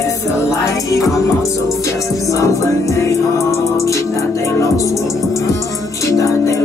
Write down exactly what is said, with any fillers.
feel like I'm also fast, I'm a name, keep that they low, keep that they